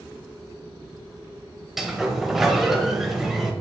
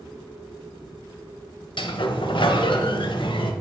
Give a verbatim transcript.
(no speech)